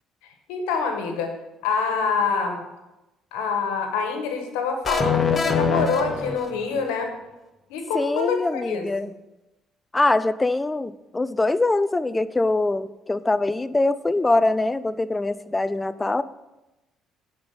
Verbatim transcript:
Então, amiga, a, a, a Ingrid estava falando que você já morou aqui no Rio, né? E como, como é Sim, que foi isso? amiga. Ah, já tem uns dois anos, amiga, que eu, que eu tava aí, daí eu fui embora, né? Voltei pra minha cidade natal.